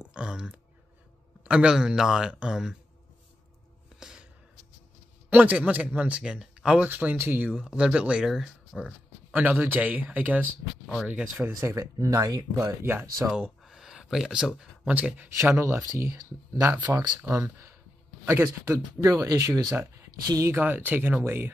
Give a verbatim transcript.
um, I'd rather not, um, once again, once again, once again, I will explain to you a little bit later, or another day, I guess, or I guess for the sake of it, night, but yeah, so, but yeah, so, once again, Shadow Lefty, that fox, um, I guess the real issue is that he got taken away